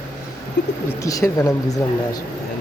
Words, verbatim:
কিসের ফ্যান আমি বুঝলাম না।